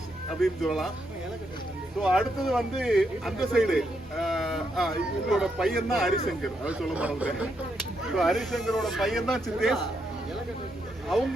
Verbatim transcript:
அப்படின்னு சொல்லலாம். ஸோ அடுத்தது வந்து அந்த சைடு இவங்களோட பையன் தான் ஹரிசங்கர், அதை சொல்ல மாட்டேன். ஸோ ஹரிசங்கரோட பையன் தான் சித்தேஷ். அவங்க